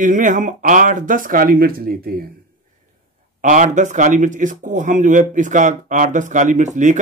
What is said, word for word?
इनमें हम आठ दस काली मिर्च लेते हैं, आठ दस काली मिर्च, इसको हम जो है इसका आठ दस काली मिर्च लेकर